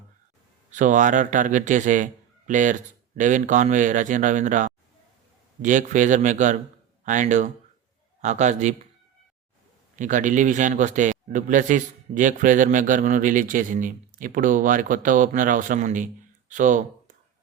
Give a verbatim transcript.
So RR target చేసే players Devin Conway, Rachin Ravindra, Jake phasor maker and Akash Deep. ఇక ఢిల్లీ విషయానికి వస్తే డుప్లెసిస్ జేక్ ఫ్రేజర్ మెకర్ను రిలీజ్ చేసింది. ఇప్పుడు వారి కొత్త ఓపెనర్ అవసరం ఉంది. సో